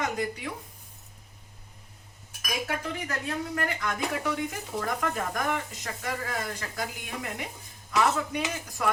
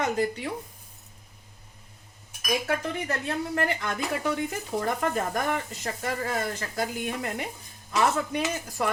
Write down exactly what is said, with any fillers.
डाल देती हूँ। एक कटोरी दलिया में मैंने आधी कटोरी से थोड़ा सा ज़्यादा शक्कर शक्कर ली है मैंने। आप अपने स्वाद